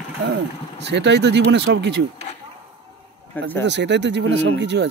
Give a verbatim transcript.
হ্যাঁ সেটাই তো জীবনে সব কিছু, আজকে তো সেটাই তো জীবনে সব কিছু আছে।